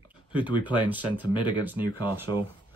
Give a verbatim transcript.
Who do we play in centre mid against Newcastle?